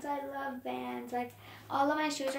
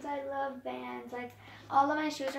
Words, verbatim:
I love Vans. Like, all of my shoes are